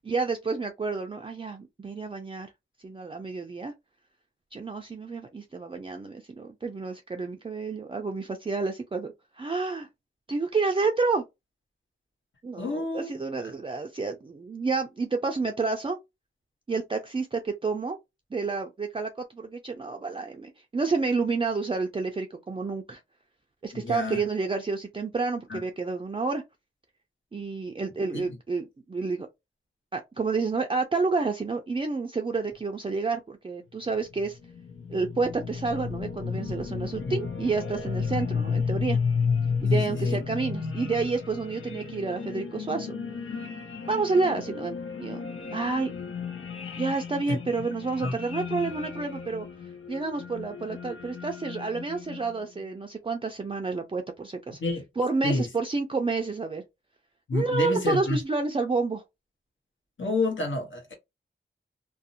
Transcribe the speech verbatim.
Y ya después me acuerdo, ¿no? Ah, ya, me iré a bañar, sino a, a mediodía. Yo no, sí me voy a bañar. Y estaba bañándome, así, ¿no? Termino de secarme mi cabello, hago mi facial, así cuando. ¡Ah! ¡Tengo que ir al centro! No, ha Oh, sido una desgracia. Ya, y te paso mi atraso. Y el taxista que tomo de la de Calacoto, porque he dicho, no, va la M. Y no se me ha iluminado usar el teleférico como nunca. Es que estaba ya. queriendo llegar sí o sí temprano porque Ah, había quedado una hora. Y el, el, el- uy, el- y le digo, ah, como dices, ¿no? A tal lugar así, ¿no? Y bien segura de que íbamos a llegar, porque tú sabes que es el poeta te salva, ¿no ve? Cuando vienes de la zona sur, ¡tin! Y ya estás en el centro, ¿no? En teoría. Y de sí, ahí, sí, aunque sea, sí. caminas. Y de ahí es pues donde yo tenía que ir a Federico Suazo. Vamos allá, así, ¿no? Y yo, ay, ya está bien, pero a ver, nos vamos a tardar. No hay problema, no hay problema, pero llegamos por la, por la tal. Pero está cerrado, lo habían cerrado hace no sé cuántas semanas la poeta, por si acaso. De- Por meses, por es- cinco meses, a ver. Debe No, ser. todos mis planes al bombo. Puta, no.